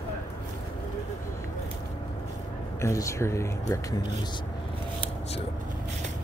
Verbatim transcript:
I just heard a raccoon noise, so